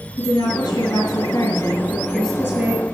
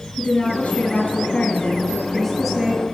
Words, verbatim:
We do not approve actual currency, increase this way